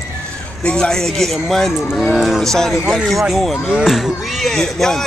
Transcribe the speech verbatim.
Niggas out here getting money, man. That's all they gotta keep doing, man. Get money.